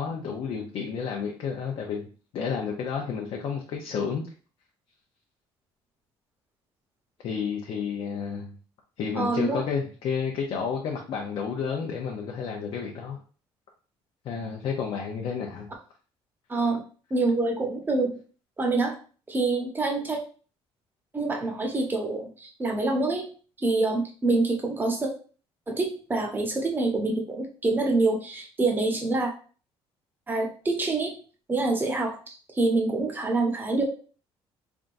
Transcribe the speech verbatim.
có đủ điều kiện để làm việc cái đó, tại vì để làm được cái đó thì mình phải có một cái xưởng. Thì thì thì mình Ờ, chưa có cái cái cái chỗ cái mặt bằng đủ lớn để mà mình có thể làm được cái việc đó. À, thế còn bạn như thế nào? Ờ, nhiều người cũng từ còn mình á, thì theo anh theo như bạn nói thì, kiểu, làm với lòng nước ấy, thì, ờ, mình thì cũng có sở sở thích và cái sở thích này của mình thì cũng kiếm ra được nhiều tiền, đấy chính là, à, teaching ấy, nghĩa là dạy học, thì mình cũng khá làm khá được